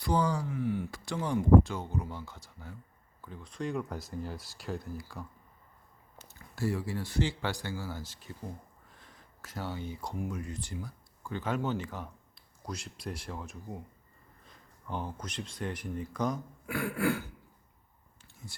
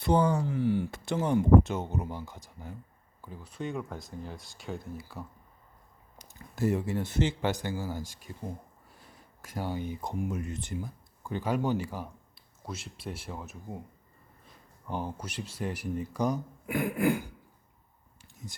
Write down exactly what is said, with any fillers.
특수한 특정한 목적으로만 가잖아요. 그리고 수익을 발생시켜야 되니까. 근데 여기는 수익 발생은 안 시키고 그냥 이 건물 유지만. 그리고 할머니가 구십 세시여가지고 어, 구십 세시니까 이제